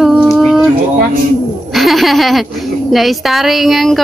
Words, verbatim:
Na-starring ang